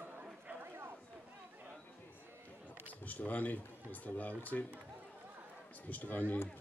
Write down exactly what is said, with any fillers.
Spoštovani razstavljavci, spoštovani